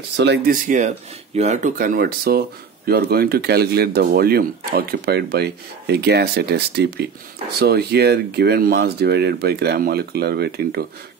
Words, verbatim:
So like this here you have to convert. So you are going to calculate the volume occupied by a gas at S T P. So here given mass divided by gram molecular weight into